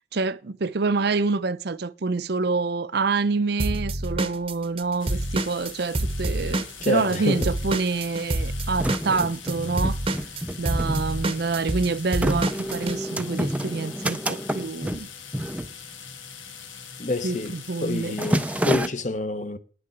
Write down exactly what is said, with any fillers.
ceh, perché poi magari uno pensa al Giappone solo anime, solo, no, questi co ceh tutte però alla fine il Certo. Giappone ha tanto, no, da da dare, quindi è bello anche fare questo tipo di esperienze un po' più Beh più sì, profonde. poi poi ci sono